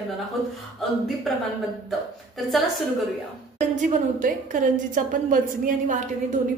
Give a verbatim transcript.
आहोत अगदी प्रमाणबद्ध. तर चला सुरू करूया. करंजी बनवतोय. करंजीचा आपण वजनी आणि वाटीने दोन्ही